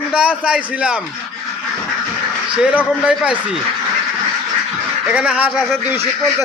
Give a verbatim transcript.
চাইছিলাম সেই রকমটাই পাইছি। এখানে হাঁস আছে দুইশো পঞ্চাশ